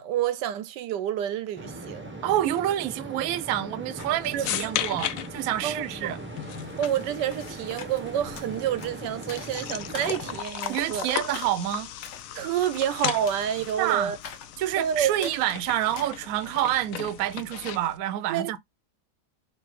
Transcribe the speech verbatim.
我想去游轮旅行。哦，游轮旅行我也想，我们从来没体验过，就想试试。哦，我之前是体验过，不过很久之前，所以现在想再体验一次。你觉得体验的好吗？特别好玩，游轮。就是睡一晚上，然后船靠岸，你就白天出去玩，然后晚上再